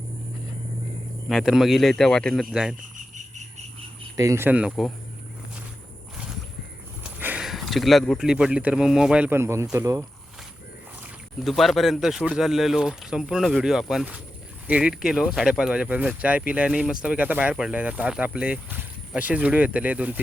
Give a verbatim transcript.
नाहीतर मग इले त्या वाटेनंच जाईल. टेन्शन नको. चिखलात गुटली पडली तर मग मोबाईल पण भंगतलो. दुपारपर्यंत शूट झालेलो संपूर्ण व्हिडिओ आपण एडिट केलो. साडेपाच वाजेपर्यंत चाय पिला आणि मस्तपैकी आता बाहेर पडला आहे. आता आता आपले असेच व्हिडिओ येतले दोन तीन